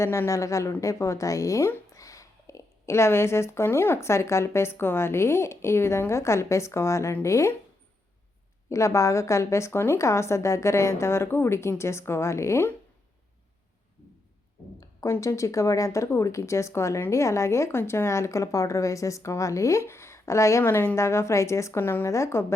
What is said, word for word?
ఏదైనా నలకలు ఉంటే పోతాయి. ఇలా వేసేసుకొని ఒకసారి కలిపేసుకోవాలి. ఈ విధంగా కలిపేసుకోవాలండి. ఇలా బాగా కలిపేసుకొని కాస్త దగ్గర అయ్యేంత వరకు ఉడికించేసుకోవాలి. కొంచెం చిక్కబడేంత వరకు ఉడికించేసుకోవాలండి. అలాగే కొంచెం యాలకుల పౌడర్ వేసేసుకోవాలి. అలాగే మనం ఇందాక ఫ్రై చేసుకున్నాం కదా కొబ్బరి